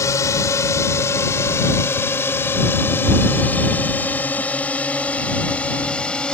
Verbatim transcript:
(no speech)